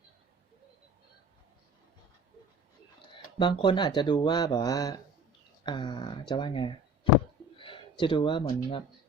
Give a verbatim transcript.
บางคนอาจจะดูว่าแบบว่าอ่าจะว่าไงจะดูว่าเหมือนแบบ